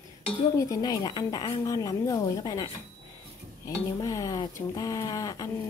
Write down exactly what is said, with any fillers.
Ruốc như thế này là ăn đã ngon lắm rồi các bạn ạ. Đấy, nếu mà chúng ta ăn